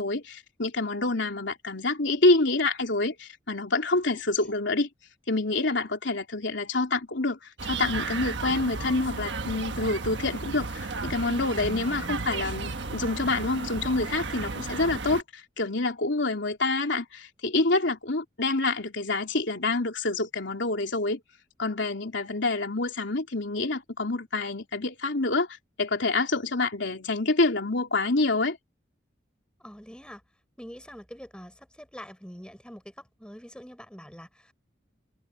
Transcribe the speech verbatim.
rồi ấy, những cái món đồ nào mà bạn cảm giác nghĩ đi nghĩ lại rồi ấy, mà nó vẫn không thể sử dụng được nữa đi, thì mình nghĩ là bạn có thể là thực hiện là cho tặng cũng được, cho tặng những cái người quen, người thân hoặc là, ừm, gửi từ thiện cũng được. Những cái món đồ đấy nếu mà không phải là dùng cho bạn, đúng không? Dùng cho người khác thì nó cũng sẽ rất là tốt, kiểu như là, cũ người mới ta ấy bạn. Thì ít nhất là cũng đem lại được cái giá trị là đang được sử dụng cái món đồ đấy rồi ấy. Còn về những cái vấn đề là mua sắm ấy, thì mình nghĩ là cũng có một vài những cái biện pháp nữa để có thể áp dụng cho bạn để tránh cái việc là mua quá nhiều ấy. Ờ, thế hả? Mình nghĩ rằng là cái việc, ờ, sắp xếp lại và nhìn nhận theo một cái góc mới, ví dụ như bạn bảo là